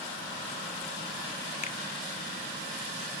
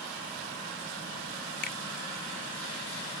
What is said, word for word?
(no speech)